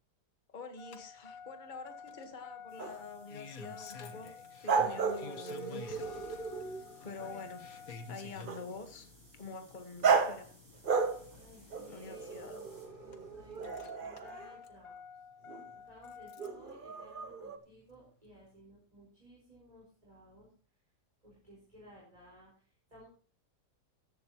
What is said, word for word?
Olis, bueno, la verdad estoy estresada por la universidad un poco, estoy estudiando mucho, pero bueno, ahí ando. ¿Vos? ¿Cómo vas con la escuela? La universidad. Hola, acabamos de estoy, estoy hablando contigo y haciendo muchísimos trabajos porque es que la verdad estamos